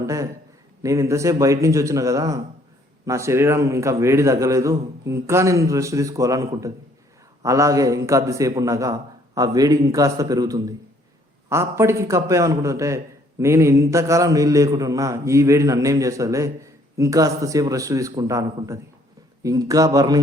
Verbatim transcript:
అంటే నేను ఇంతసేపు బయట నుంచి వచ్చిన కదా, నా శరీరం ఇంకా వేడి తగ్గలేదు, ఇంకా నేను రెస్ట్ తీసుకోవాలనుకుంటుంది. అలాగే ఇంకా అద్దెసేపు ఉన్నాక ఆ వేడి ఇంకాస్త పెరుగుతుంది. అప్పటికి కప్ప ఏమనుకుంటుందంటే, నేను ఇంతకాలం నీళ్ళు లేకుండా ఈ వేడి నన్నేం చేస్తుందిలే, ఇంకాస్త సేపు రెస్ట్ తీసుకుంటా అనుకుంటుంది. ఇంకా బర్నింగ్